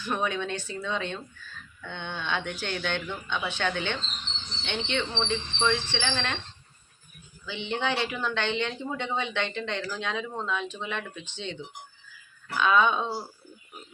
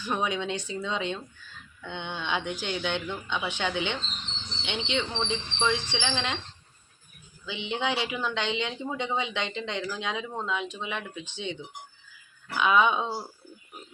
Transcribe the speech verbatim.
വോളിമ nursing എന്ന് പറയും. അത് ചെയ്തായിരുന്നു. പക്ഷെ അതിൽ എനിക്ക് മുടി കൊഴിച്ചിൽ അങ്ങനെ വലിയ കാര്യമായിട്ടൊന്നും ഉണ്ടായില്ല. എനിക്ക് മുടിയൊക്കെ വലുതായിട്ടുണ്ടായിരുന്നു. ഞാനൊരു മൂന്നാലഞ്ച് കൊല്ലം അടുപ്പിച്ച് ചെയ്തു. ആ